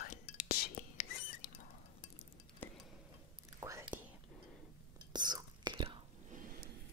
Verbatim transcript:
dolcissimo, quasi di zucchero.